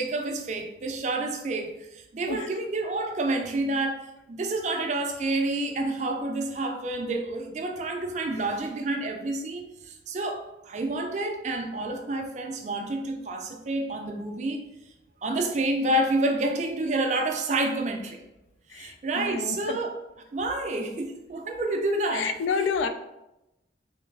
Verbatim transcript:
makeup is fake, this shot is fake. They were giving their own commentary that this is not at all scary and how could this happen. They, they were trying to find logic behind every scene. So I wanted, and all of my friends wanted to concentrate on the movie on the screen, but we were getting to hear a lot of side commentary. Right? Oh. So why? Why would you do that? No, no.